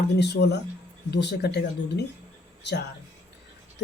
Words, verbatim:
दूनी सोलह, दो से कटेगा दो दूनी चार।